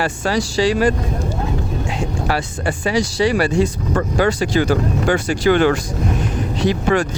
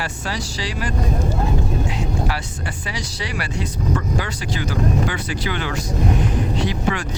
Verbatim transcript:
Assassinated, assassinated his persecutors. He produced